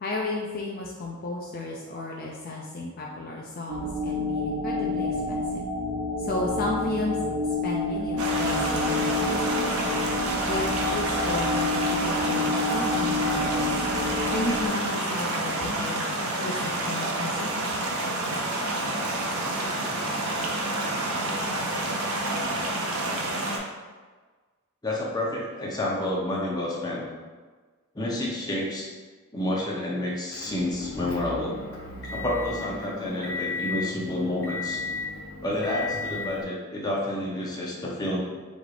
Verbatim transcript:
Hiring famous composers or licensing popular songs can be incredibly expensive. So some films spend millions just on with this film, That's a perfect example of money well spent. Music shapes emotion and makes scenes memorable. A powerful soundtrack can elevate even simple moments. While it adds to the budget, it often reduces the film